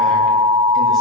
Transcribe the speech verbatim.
back in the